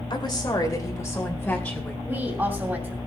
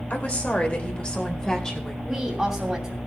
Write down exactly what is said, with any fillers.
I was sorry that he was so infatuated. We also went to